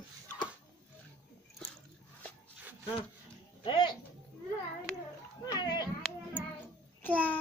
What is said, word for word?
Ê.